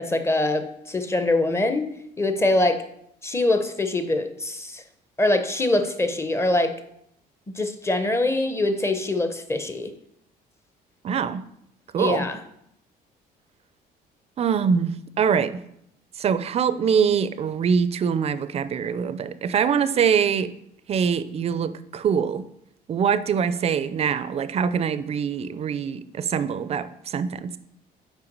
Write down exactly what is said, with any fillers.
it's like a cisgender woman, you would say like, she looks fishy boots, or like she looks fishy, or like just generally you would say she looks fishy. Wow. Cool. Yeah. Um, all right. So help me retool my vocabulary a little bit. If I want to say, hey, you look cool, what do I say now? Like, how can I re reassemble that sentence?